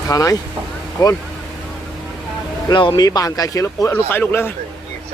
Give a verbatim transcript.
ทางไหนคนเรามีบ้านไกลเคียงแล้วโอ้ยรถไฟลุกเลย